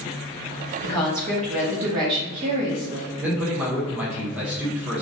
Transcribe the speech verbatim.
The conscript read the direction curiously. Then putting my whip to my teeth, I stooped for a